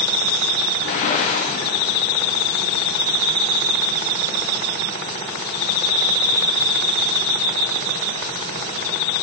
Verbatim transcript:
(no speech)